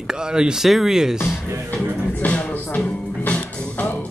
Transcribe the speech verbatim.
God, are you serious?